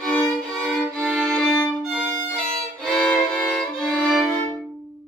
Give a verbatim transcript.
(no speech)